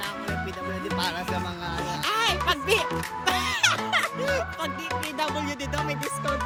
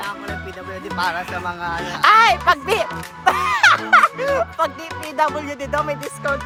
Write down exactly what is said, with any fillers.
Ako ng P W D para sa mga... Ay! Pag di... Pag di P W D daw may discount